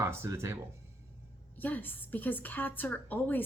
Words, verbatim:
to the table. Yes, because cats are always